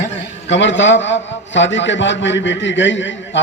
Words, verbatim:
कमर साहब, शादी के बाद मेरी बेटी गई।